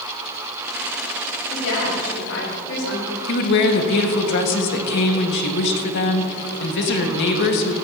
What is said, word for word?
He would wear the beautiful dresses that came when she wished for them, and visit her neighbors who